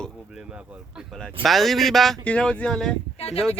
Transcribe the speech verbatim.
Problème à vol. Pas arrivé, bah. Qu'est-ce que vous dites en l'air?